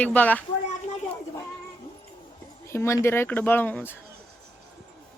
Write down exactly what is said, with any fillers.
एक बघा हे मंदिर आहे इकडं बाळूमामाचं.